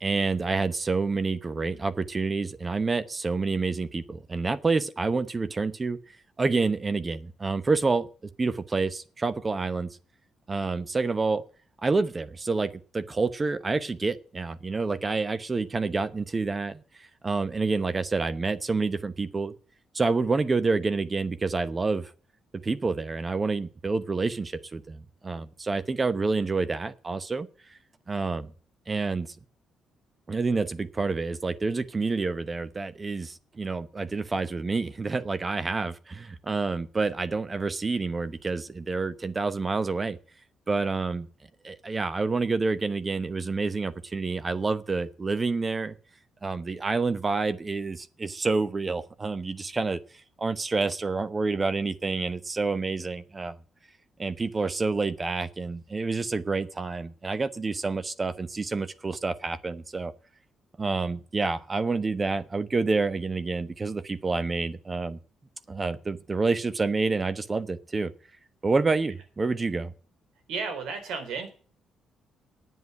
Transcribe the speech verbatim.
and I had so many great opportunities, and I met so many amazing people. And that place I want to return to again and again. Um, first of all, it's a beautiful place, tropical islands. Um, second of all, I lived there, so like the culture I actually get now. You know, like I actually kind of got into that. Um, and again, like I said, I met so many different people, so I would want to go there again and again because I love the people there and I want to build relationships with them. Um, so I think I would really enjoy that also. Um, and I think that's a big part of it is like there's a community over there that is, you know, identifies with me that like I have, um, but I don't ever see anymore because they're ten thousand miles away. But um, eh, eh, yeah, I would want to go there again and again. It was an amazing opportunity. I love the living there. Um, the island vibe is is so real. Um, you just kind of aren't stressed or aren't worried about anything, and it's so amazing. Uh, and people are so laid back, and it was just a great time. And I got to do so much stuff and see so much cool stuff happen. So um, yeah, I want to do that. I would go there again and again because of the people I made, um, uh, the the relationships I made, and I just loved it too. But what about you? Where would you go? Yeah, well, that sounds in